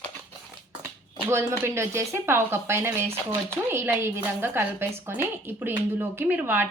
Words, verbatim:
గోధుమ పిండి వచ్చేసి పావు కప్ అయినా వేసుకోవచ్చు. ఇలా ఈ విధంగా కలిపేసుకొని ఇప్పుడు ఇందులోకి మీరు వాటర్